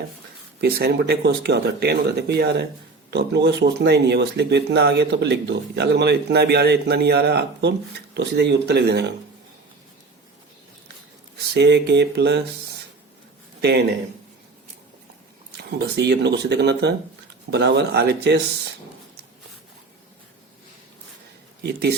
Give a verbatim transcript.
फिर साइन बटे कोस क्या होता है, टेन होता है। देखो ये आ रहा है तो आप लोगों को सोचना ही नहीं है, बस लिख दो, इतना आ गया तो लिख दो। अगर मतलब इतना भी आ जाए, इतना नहीं आ रहा आपको तो सीधे ये उत्तर लिख देना, सेक ए प्लस टेन है, बस ये अपने को सीधे करना था, बराबर आर एच एस। ये तीसरा